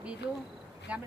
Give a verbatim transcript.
બીજું ગામડે